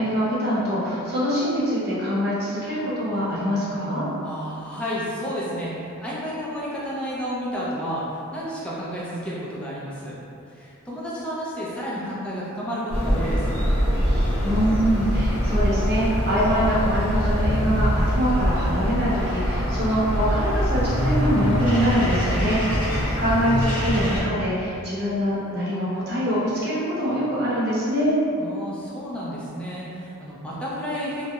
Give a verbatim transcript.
画を見た後、そのシーンについて考え続けることはありますか？ああ、はい、そうですね。曖昧な終わり方の映画を見た後は、何日か考え続けることがあります。友達と話してさらに考えが深まることも多いです。うーん、そうですね。曖昧な終わり方の映画が頭から離れないとき、その分からなさ自体が問題になるんですよね。考え続ける中で自分のなりの答えを見つけることもよくあるんですね。ああ、そうなんですね。あの、バタフライエフェク